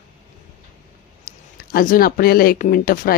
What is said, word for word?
अजून आपण याला एक मिनिट फ्राय